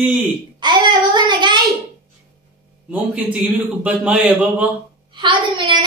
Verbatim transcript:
ايوه يا بابا انا جاي. ممكن تجيبي لي كوبايه ميه يا بابا؟ حاضر من